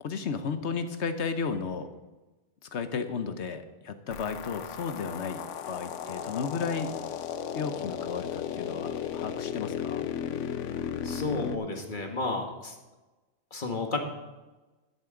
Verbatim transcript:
ご自身が本当に使いたい量の使いたい温度でやった場合と、そうではない場合ってどのぐらい料金が変わるかっていうのは把握してますか？そうですね。まあ、そそのお金